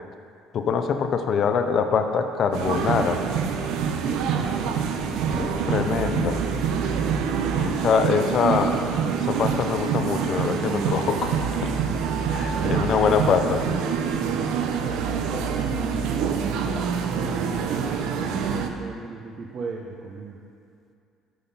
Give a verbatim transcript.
¿Tú conoces por casualidad la, la pasta carbonara? Tremenda. O sea, esa, esa pasta me gusta mucho, la verdad que me provoco. Es una buena pasta.